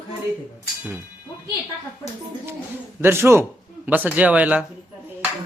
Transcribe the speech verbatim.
दर्शू बसा जेवायला.